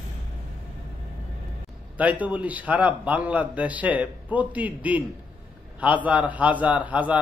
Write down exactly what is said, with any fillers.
তাই তো বলি সারা বাংলাদেশে প্রতিদিন হাজার হাজার হাজার